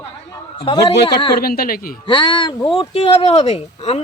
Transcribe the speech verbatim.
Vote boycott করবেন তাহলে কি? হ্যাঁ, ভোট কি হবে হবে।